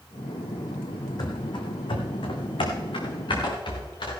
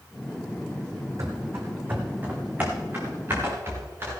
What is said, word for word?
(no speech)